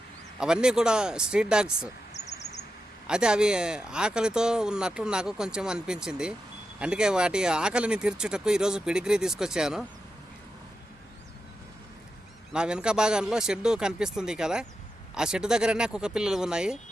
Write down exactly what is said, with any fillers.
అవన్నీ కూడా street dogs. అయితే అవి ఆకలితో ఉన్నట్టు నాకు కొంచెం అనిపించింది. అందుకే వాటి ఆకలిని తీర్చుటకు ఈరోజు పిడిగ్రీ తీసుకొచ్చాను. నా వెనుక భాగంలో షెడ్డు కనిపిస్తుంది కదా, ఆ షెడ్డు దగ్గరనే కుక్క పిల్లలు ఉన్నాయి.